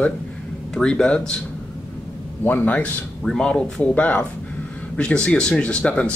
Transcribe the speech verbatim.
Three beds, one nice remodeled full bath. But you can see as soon as you step inside,